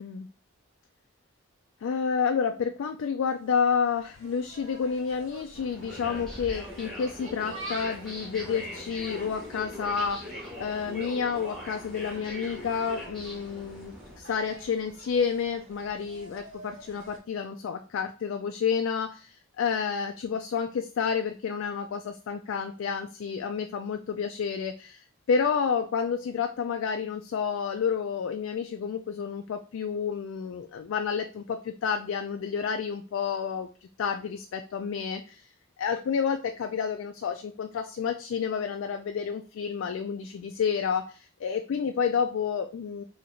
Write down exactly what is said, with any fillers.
Mh. Ehm, allora per quanto riguarda le uscite con i miei amici, diciamo che finché si tratta di vederci o a casa, ehm, mia o a casa della mia amica, mhmm, stare a cena insieme, magari ecco farci una partita, non so, a carte dopo cena, ehm, ci posso anche stare perché non è una cosa stancante, anzi a me fa molto piacere. Però quando si tratta magari, non so, loro i miei amici comunque sono un po' più mhmm, vanno a letto un po' più tardi, hanno degli orari un po' più tardi rispetto a me, e alcune volte è capitato che, non so, ci incontrassimo al cinema per andare a vedere un film alle undici di sera e quindi poi dopo, mhmm